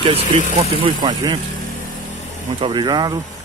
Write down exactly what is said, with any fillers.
Que é inscrito, continue com a gente. Muito obrigado.